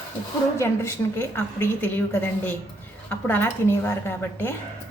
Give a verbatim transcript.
ఇప్పుడు జనరేషన్కి అప్పుడు తెలియవు కదండి, అప్పుడు అలా తినేవారు కాబట్టి